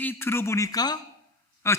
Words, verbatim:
들어보니까